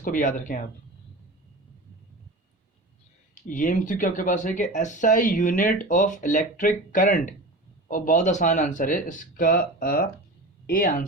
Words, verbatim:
इसको भी याद रखें आप। ये एमसीक्यू आपके पास है कि SI unit of electric current, और बहुत आसान आंसर है इसका, ए आंसर